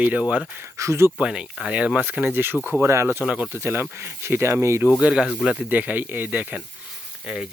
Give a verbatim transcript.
দেওয়ার সুযোগ পায় নাই। আর এর মাঝখানে যে সুখবরে আলোচনা করতে চাইলাম সেটা আমি এই রোগের গাছগুলাতে দেখাই। এই দেখেন, এই